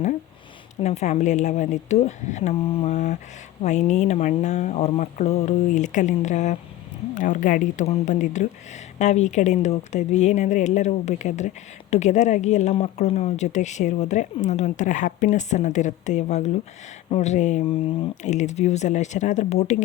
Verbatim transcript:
ನಮ್ಮ ಫ್ಯಾಮಿಲಿ ಎಲ್ಲ ಬಂದಿತ್ತು. ನಮ್ಮ ವೈನಿ, ನಮ್ಮ ಅಣ್ಣ, ಅವ್ರ ಮಕ್ಕಳು, ಅವರು ಇಲ್ಕಲ್ಲಿಂದ ಅವ್ರ ಗಾಡಿ ತೊಗೊಂಡು ಬಂದಿದ್ದರು. ನಾವು ಈ ಕಡೆಯಿಂದ ಹೋಗ್ತಾಯಿದ್ವಿ. ಏನಂದರೆ ಎಲ್ಲರೂ ಹೋಗ್ಬೇಕಾದ್ರೆ ಟುಗೆದರಾಗಿ ಎಲ್ಲ ಮಕ್ಕಳು ನಾವು ಜೊತೆಗೆ ಶೇರ್ ಹೋದರೆ ಅದೊಂಥರ ಹ್ಯಾಪಿನೆಸ್ ಅನ್ನೋದಿರುತ್ತೆ ಯಾವಾಗಲೂ. ನೋಡ್ರಿ ಇಲ್ಲಿದ್ದು ವ್ಯೂಸ್ ಎಲ್ಲ ಚೆನ್ನಾದ್ರೆ ಬೋಟಿಂಗ್